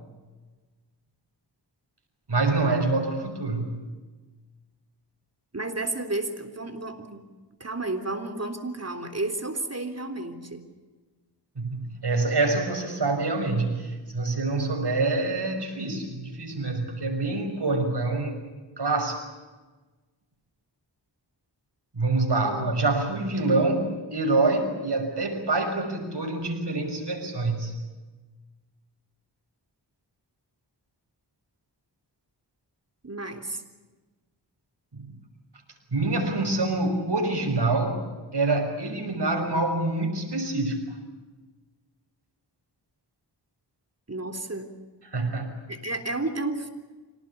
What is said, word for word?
Mas não é De Volta ao Futuro. Mas dessa vez, vamos, vamos, calma aí, vamos, vamos com calma. Esse eu sei realmente. Essa, essa você sabe realmente. Se você não souber, é difícil. Difícil mesmo, porque é bem icônico, é um clássico. Vamos lá. Já fui vilão, herói e até pai protetor em diferentes versões. Mais. Minha função original era eliminar um algo muito específico. Nossa. é, é, um, é, um,